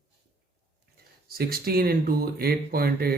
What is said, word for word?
sixteen into eight point eight